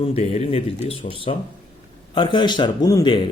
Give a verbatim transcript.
Bunun değeri nedir diye sorsam. Arkadaşlar bunun değeri